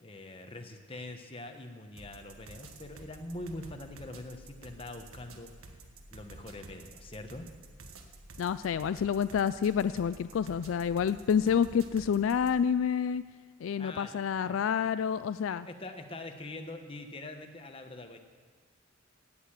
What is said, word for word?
eh, resistencia, inmunidad a los venenos, pero era muy muy fanática de los venenos, siempre andaba buscando los mejores venenos, ¿cierto? No, o sea, igual si lo cuentas así parece cualquier cosa, o sea, igual pensemos que esto es un anime, eh, no ah, pasa nada raro, o sea... Está, está describiendo literalmente a la protagonista.